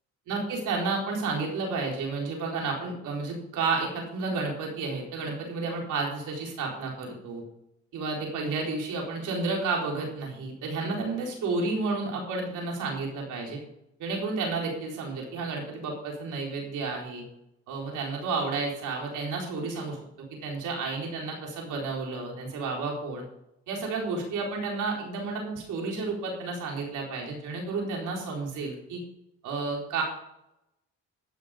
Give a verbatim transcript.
नक्कीच त्यांना आपण सांगितलं पाहिजे. म्हणजे बघा ना, आपण अ, म्हणजे का एखादा समजा गणपती आहे, तर गणपतीमध्ये आपण पाच दिवसाची स्थापना करतो किंवा ते पहिल्या दिवशी आपण चंद्र का बघत नाही? तर ह्यांना त्यांना ते स्टोरी म्हणून आपण ते त्यांना सांगितलं पाहिजे. जेणेकरून त्यांना देखील समजेल, की हा गणपती बाप्पाचा नैवेद्य आहे. अ, मग त्यांना तो आवडायचा. मग त्यांना स्टोरी सांगू शकतो, की त्यांच्या आईने त्यांना कसं बनवलं, त्यांचे बाबा कोण? या सगळ्या गोष्टी आपण त्यांना एकदम म्हणतात ना, स्टोरीच्या रूपात त्यांना सांगितल्या पाहिजेत. जेणेकरून त्यांना समजेल, की अ, का